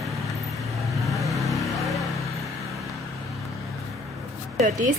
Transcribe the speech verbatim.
thirty